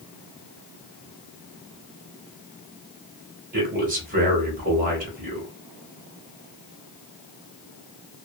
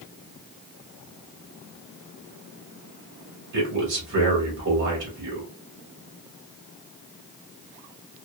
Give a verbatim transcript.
It was very polite of you.